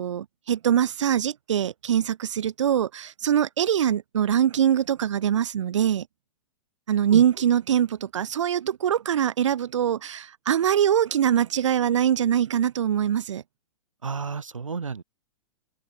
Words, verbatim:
ヘッドマッサージって検索すると、そのエリアのランキングとかが出ますので、あの、うん。人気の店舗とか、そういうところから選ぶと、あまり大きな間違いはないんじゃないかなと思います。ああ、そうなん